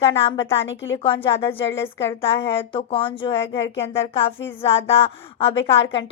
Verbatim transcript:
का नाम बताने के लिए कौन ज़्यादा जेलस करता है, तो कौन जो है घर के अंदर काफ़ी ज़्यादा बेकार कंटेंट